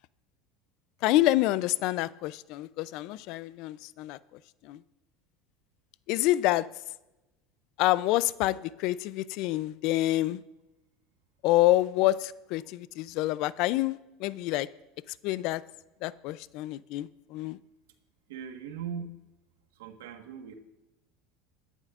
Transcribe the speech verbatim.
Can you let me understand that question? Because I'm not sure I really understand that question. Is it that um what sparked the creativity in them, or what creativity is all about? Can you maybe like explain that that question again for me? Yeah, you know, sometimes when we